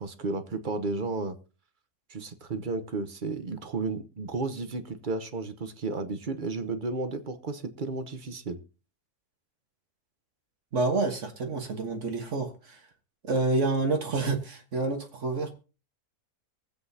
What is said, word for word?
Parce que la plupart des gens, euh, tu sais très bien que c'est, ils trouvent une grosse difficulté à changer tout ce qui est habitude et je me demandais pourquoi c'est tellement difficile. Bah ouais, certainement, ça demande de l'effort. Euh, Il y a un autre, il y a un autre proverbe